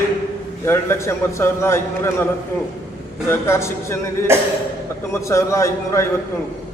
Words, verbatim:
ಎರಡು ಲಕ್ಷ ಎಂಬತ್ತು ಸಾವಿರದ ಐದುನೂರ ನಲವತ್ತು, ಸಹಕಾರ ಶಿಕ್ಷಣ ನಿಧಿ ಹತ್ತೊಂಬತ್ತು ಸಾವಿರದ ಐದುನೂರ ಐವತ್ತು.